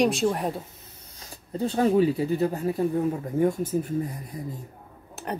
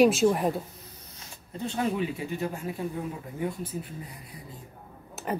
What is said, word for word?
يمشيو هادو هادو واش غنقول لك، هادو دابا حنا كنبيعوهم ب أربعمية وخمسين في المية حاليا. هادو